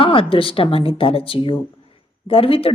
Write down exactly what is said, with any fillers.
అదృష్టమని తలచియు గర్వితుడు